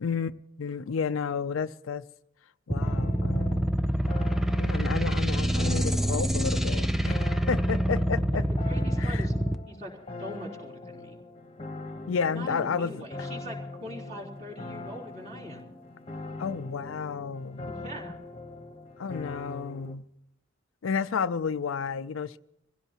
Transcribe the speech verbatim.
Mm, yeah, no, that's that's wow. Um, I'm, I'm, I'm, I'm gonna get broke a little bit. I mean, he's not as he's not so much older than me. Yeah, Not I, in a I was. mean way. She's like twenty-five, thirty years older than I am. Oh wow. Yeah. Oh no. And that's probably why, you know,